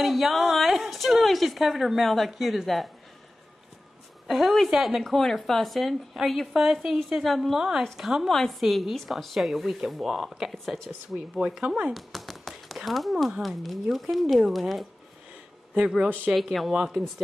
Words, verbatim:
Yawn. She looks like she's covered her mouth. How cute is that? Who is that in the corner fussing? Are you fussing? He says, I'm lost. Come on, see. He's going to show you we can walk. That's such a sweet boy. Come on. Come on, honey. You can do it. They're real shaky on walking still.